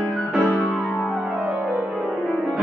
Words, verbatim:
(no speech)